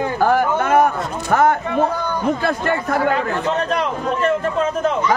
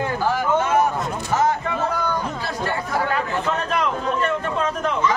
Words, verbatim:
মুখটা স্ট্রেট থাকবে।